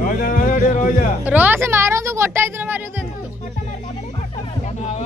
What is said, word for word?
रोज मारो तो गोटा इतना मारियो तो